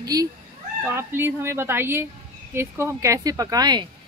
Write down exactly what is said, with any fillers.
तो आप प्लीज़ हमें बताइए कि इसको हम कैसे पकाएं।